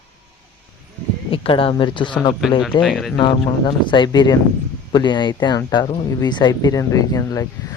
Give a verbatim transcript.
ఇక్కడ మీరు చూస్తున్న పులి అయితే నార్మల్గా సైబీరియన్ పులి అయితే అంటారు. ఇవి సైబీరియన్ రీజియన్ లైక్